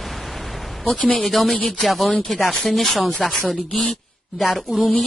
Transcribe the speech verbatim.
حکم اعدام یک جوان که در سن شانزده سالگی در ارومیه